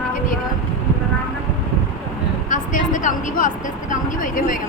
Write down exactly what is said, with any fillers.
দিয়ে দিলাম আস্তে আস্তে কাম দিব আস্তে আস্তে কাম দিব এই যে হয়ে গেল